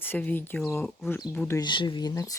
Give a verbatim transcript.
це відео будуть живі на цьому.